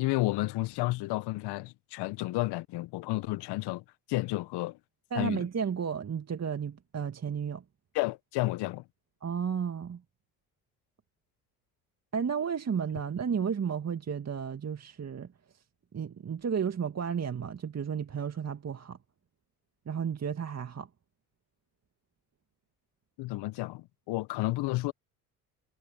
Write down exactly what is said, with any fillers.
因为我们从相识到分开，全整段感情，我朋友都是全程见证和但他没参与的。见过你这个女呃前女友。见见过见过。哦，哎，那为什么呢？那你为什么会觉得就是你你这个有什么关联吗？就比如说你朋友说他不好，然后你觉得他还好。就怎么讲，我可能不能说